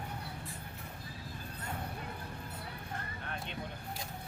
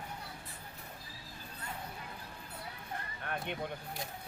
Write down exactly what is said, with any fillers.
Ah, aquí por los